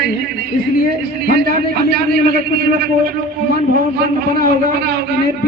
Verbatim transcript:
इसलिए हम जाने के लिए अगर कुछ लोग को मन भाव मन बना होगा